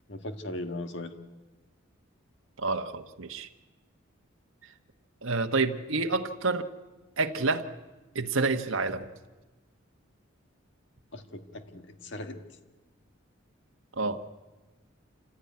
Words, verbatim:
ما اتفرجتش عليه وانا صغير. اه لا خلاص ماشي. آه طيب ايه اكتر اكله اتسرقت في العالم؟ اكتر اكله اتسرقت؟ اه